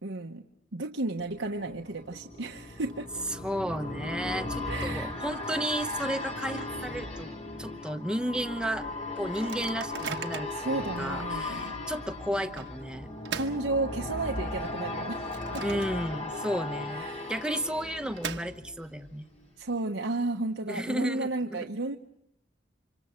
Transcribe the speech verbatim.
うん。武器になりかねないね、テレパシー。そうね。ちょっと、本当にそれが開発されると、ちょっと人間が、こう人間らしくなくなるっていうか、ちょっと怖いかもね。感情を消さないといけなくなるよね。うん、そうね。逆にそういうのも生まれてきそうだよね。そうね、ああ、本当だ。いろんななんか、いろん